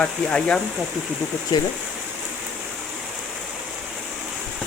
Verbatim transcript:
Mati ayam satu sudu kecil.